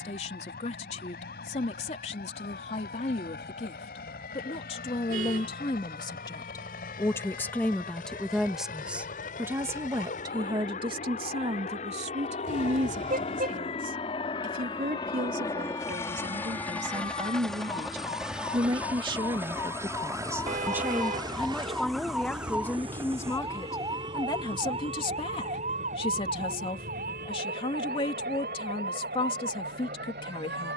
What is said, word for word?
manifestations of gratitude, some exceptions to the high value of the gift, but not to dwell a long time on the subject, or to exclaim about it with earnestness. But as he wept, he heard a distant sound that was sweeter than music to his ears. If you heard peals of laughter resounding from some unknown region, you might be sure enough of the cause, and saying, "I might buy all the apples in the king's market, and then have something to spare," she said to herself, as she hurried away toward town as fast as her feet could carry her.